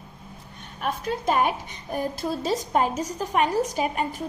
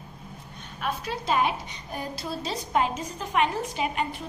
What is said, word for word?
After that, uh, through this pipe, this is the final step, and through